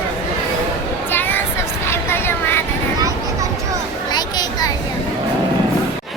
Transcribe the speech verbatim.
channel subscribe કરજો, મારા like કરજો લાઈક કરજો